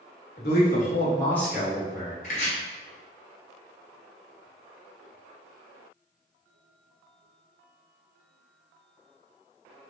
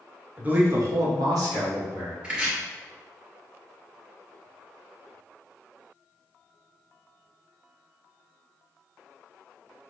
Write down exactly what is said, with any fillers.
I believe the whole of Moscow went there.